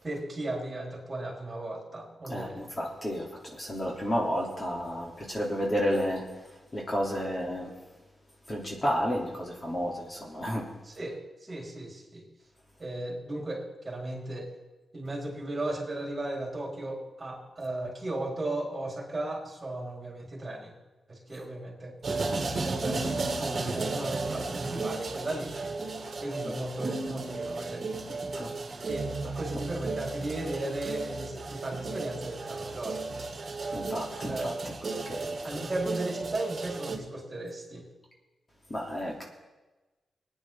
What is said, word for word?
per chi avvia il Giappone la prima volta. Eh, infatti, essendo la prima volta, mi piacerebbe vedere le, le cose principali, le cose famose, insomma. Sì, sì, sì, sì. Eh, dunque, chiaramente il mezzo più veloce per arrivare da Tokyo a uh, Kyoto, Osaka, sono ovviamente i treni, perché ovviamente quella lì è molto, molto veloce e questo ti permette anche di vedere e di fare l'esperienza del territorio. Infatti, infatti, quello che all'interno delle città invece non ti sposteresti. Ma ecco.